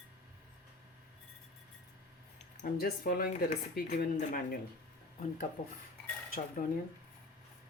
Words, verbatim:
I'm just following the recipe given in the manual. One cup of chopped onion,